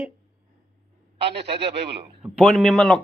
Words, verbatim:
పోనీ మిమ్మల్ని